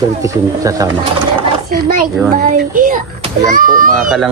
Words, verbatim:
Pertikin sasama kami. Bye bye. Ayan po mga kalang